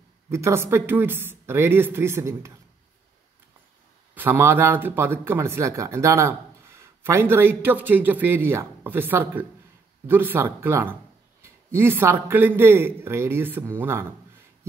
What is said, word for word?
with respect to its radius three centimeters. സമാധാനത്തിൽ പതുക്കെ മനസ്സിലാക്കുക. എന്താണ്? Find the rate of change of area of A circle. ഇതൊരു സർക്കിളാണ്. ഈ സർക്കിളിൻ്റെ റേഡിയസ് മൂന്നാണ്.